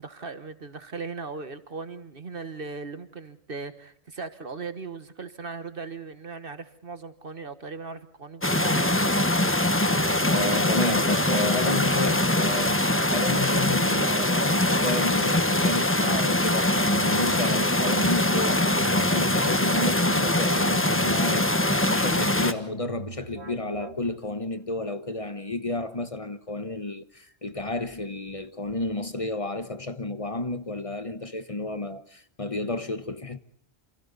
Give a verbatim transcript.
تدخل تدخلي هنا، او القوانين هنا اللي اللي ممكن ت- تساعد في القضيه دي، والذكاء الاصطناعي هيرد عليه بانه يعني عارف معظم القوانين او تقريبا عارف القوانين كلها. آه تمام. طب آه، هل انت شايف آه، هل انت شايف ان ال- ازاي الذكاء الاصطناعي وكده يشتغل في قوانين الدول؟ هل انت شايف ان ممكن الذكاء الاصطناعي بشكل كبير او مدرب بشكل كبير على كل قوانين الدول او كده، يعني يجي يعرف مثلا قوانين ال- الكعارف القوانين المصرية وعارفها بشكل متعمق، ولا هل انت شايف ان هو ما ما بيقدرش يدخل في حتة